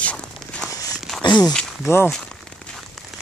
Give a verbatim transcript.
Bom.